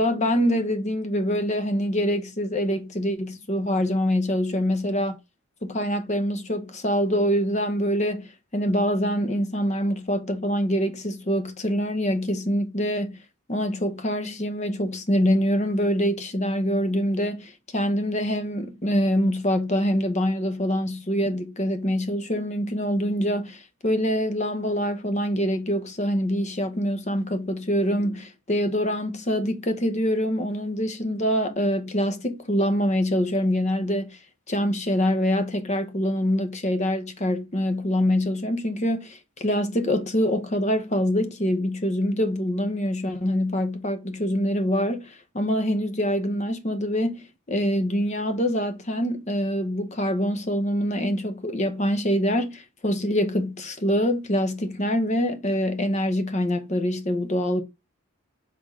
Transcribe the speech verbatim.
Ben de dediğin gibi böyle hani gereksiz elektrik, su harcamamaya çalışıyorum. Mesela su kaynaklarımız çok kısaldı. O yüzden böyle hani bazen insanlar mutfakta falan gereksiz su akıtırlar ya, kesinlikle ona çok karşıyım ve çok sinirleniyorum. Böyle kişiler gördüğümde kendim de hem e, mutfakta hem de banyoda falan suya dikkat etmeye çalışıyorum mümkün olduğunca. Böyle lambalar falan gerek yoksa hani bir iş yapmıyorsam kapatıyorum. Deodoranta dikkat ediyorum. Onun dışında e, plastik kullanmamaya çalışıyorum. Genelde cam şişeler veya tekrar kullanımlık şeyler çıkar e, kullanmaya çalışıyorum. Çünkü plastik atığı o kadar fazla ki bir çözüm de bulunamıyor şu an. Hani farklı farklı çözümleri var ama henüz yaygınlaşmadı ve e, dünyada zaten e, bu karbon salınımını en çok yapan şeyler fosil yakıtlı plastikler ve e, enerji kaynakları, işte bu doğal